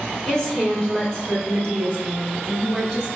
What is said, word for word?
His hand let slip Medea's hand, and he went to